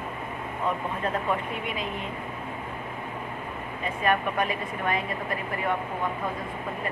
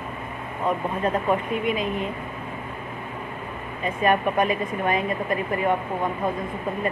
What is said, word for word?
और बहुत ज़्यादा कॉस्टली भी नहीं है। ऐसे आप कपड़ा लेकर सिलवाएंगे तो करीब करीब आपको वन थाउजेंड से ऊपर ही